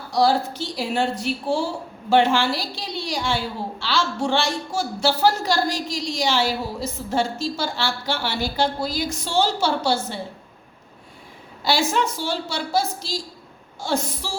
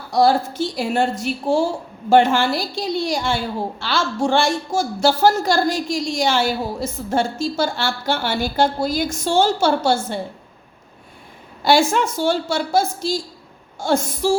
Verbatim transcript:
अर्थ की एनर्जी को बढ़ाने के लिए आए हो, आप बुराई को दफन करने के लिए आए हो। इस धरती पर आपका आने का कोई एक सोल पर्पस है, ऐसा सोल पर्पस कि असुर